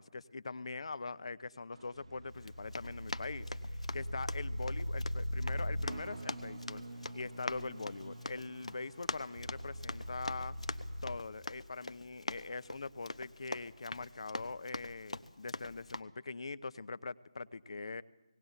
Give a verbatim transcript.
Que es, y también eh, que son los dos deportes principales también de mi país, que está el voleibol, el primero, el primero es el béisbol y está luego el voleibol. El béisbol para mí representa todo, eh, para mí eh, es un deporte que, que ha marcado eh, desde, desde muy pequeñito, siempre practiqué